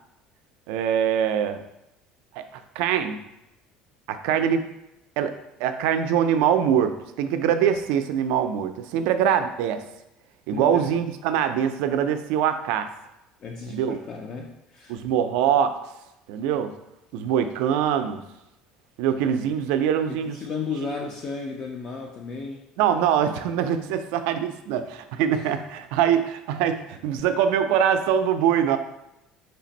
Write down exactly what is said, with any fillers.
É, a carne, a carne, ele, ela, é a carne de um animal morto. Você tem que agradecer esse animal morto. Você sempre agradece. Igual os índios canadenses agradeciam a caça. Antes de cortar, né? Os Mohawks, entendeu? Os moicanos, entendeu? Aqueles índios ali eram os índios... Se lambuzaram o sangue do animal também. Não, não, não é necessário isso, não. Aí, aí, aí não precisa comer o coração do boi, não.